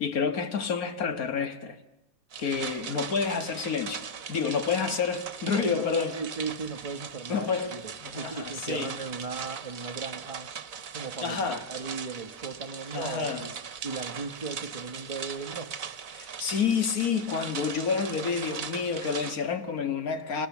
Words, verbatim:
Y creo que estos son extraterrestres, que no puedes hacer silencio. Digo, no puedes hacer ruido, perdón. Sí, sí, sí, no puedes hacer No nada de puedes. ruido. Ajá, Si sí. funcionan en una, en una granja, como cuando están Ajá, arriba en el sótano, no. ajá. Y la angustia de que tienen un bebé, no. Sí, sí, cuando llora el bebé, Dios mío, que lo encierran como en una caja.